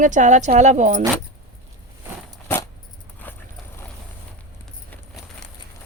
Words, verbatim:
చాలా చాలా బాగుంది.